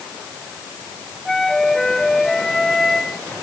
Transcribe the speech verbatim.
(no speech)